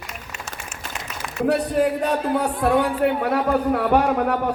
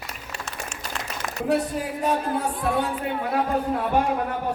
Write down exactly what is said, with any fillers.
पुनश्च एकदा तुम्हा सर्वांचे मनापासून आभार, मनापासून